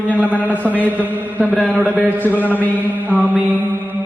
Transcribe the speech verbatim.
ഞങ്ങളെ മരണസമയത്തും തമ്പുരാനോട് അപേക്ഷിച്ചുകൊള്ളണമേ. ആമേൻ.